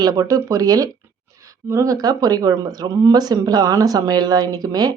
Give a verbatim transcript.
போட்டு பொரியல், முருங்கைக்காய் பொரி குழம்பு. ரொம்ப சிம்பிளான சமையல் தான் இன்றைக்குமே.